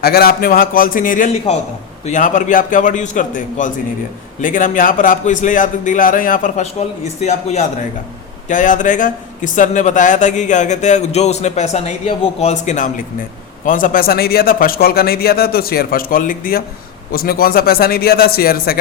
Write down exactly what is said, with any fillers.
अगर आपने वहाँ कॉल सिनेरियल लिखा होता तो यहाँ पर भी आप क्या वर्ड यूज़ करते हैं, कॉल सिनेरियल। लेकिन हम यहाँ पर आपको इसलिए याद दिला रहे हैं, यहाँ पर फर्स्ट कॉल, इससे आपको याद रहेगा। क्या याद रहेगा कि सर ने बताया था कि क्या कहते हैं, जो उसने पैसा नहीं दिया वो कॉल्स के नाम लिखने। कौन सा पैसा नहीं दिया था? फर्स्ट कॉल का नहीं दिया था तो शेयर फर्स्ट कॉल लिख दिया। उसने कौन सा पैसा नहीं दिया था? Share second